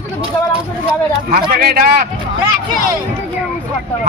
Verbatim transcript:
হাসা গাইডা